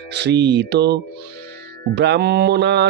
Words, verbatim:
শ্রীত brahmana